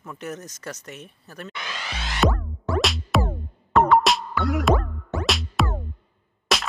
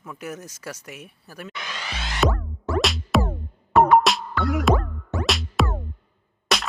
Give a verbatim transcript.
मोठे रिस्क असते. आता मी